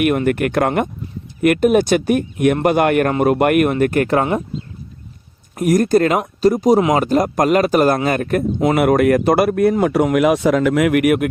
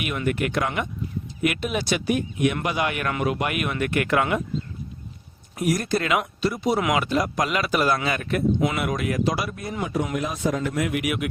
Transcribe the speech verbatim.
வந்து கேட்குறாங்க. எட்டு லட்சத்தி எண்பதாயிரம் ரூபாய் வந்து கேட்குறாங்க. இருக்கிற இடம் திருப்பூர் மாவட்டத்தில் பல்லடத்தில் தாங்க இருக்குது. ஓனருடைய தொடர்பு எண் மற்றும் விலாசம் ரெண்டுமே வீடியோக்கு